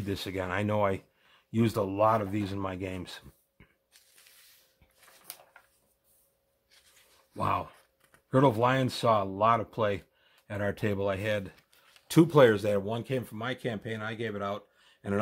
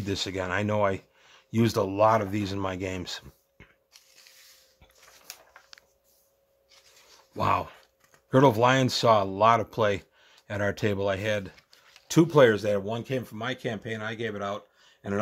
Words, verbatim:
this again. I know I used a lot of these in my games. Wow. Girdle of Lions saw a lot of play at our table. I had two players there. One came from my campaign, I gave it out,